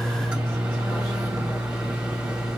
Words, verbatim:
(no speech)